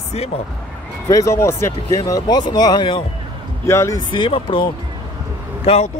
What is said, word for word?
cima, fez uma mocinha pequena, mostra no arranhão. E ali em cima, pronto. Carro